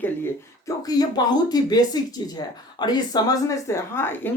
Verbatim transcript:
के लिए, क्योंकि ये बहुत ही बेसिक चीज़ है और ये समझने से हाँ